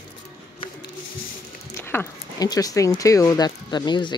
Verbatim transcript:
Huh. Interesting too that the music